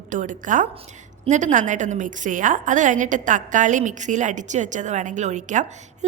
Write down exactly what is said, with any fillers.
ഇട്ട് കൊടുക്കുക. എന്നിട്ട് നന്നായിട്ടൊന്ന് മിക്സ് ചെയ്യുക. അത് കഴിഞ്ഞിട്ട് തക്കാളി മിക്സിയിൽ അടിച്ച് വെച്ചത് വേണമെങ്കിൽ ഒഴിക്കാം.